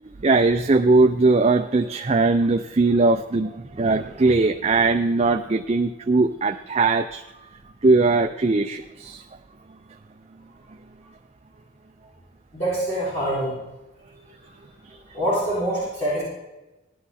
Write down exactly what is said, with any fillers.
Yeah, it's about the uh, touch and the feel of the uh, clay and not getting too attached to your creations. That's a hard one. What's the most satisfying?